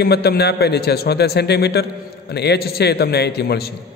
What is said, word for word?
કિંમત તમને આપેલી છે છોતેર સેન્ટીમીટર અને એચ છે એ તમને અહીંથી મળશે।